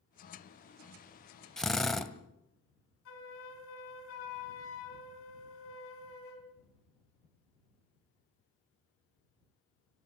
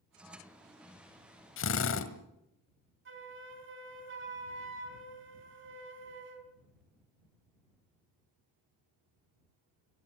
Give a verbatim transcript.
(no speech)